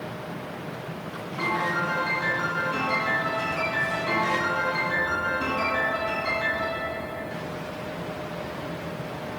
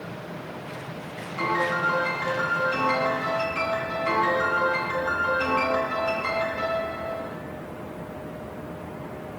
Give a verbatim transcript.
(no speech)